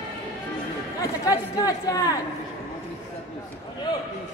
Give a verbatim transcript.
Катя, Катя, Катя!